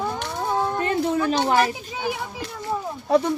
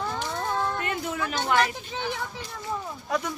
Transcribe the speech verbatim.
Ito yung dulo ng white. Atong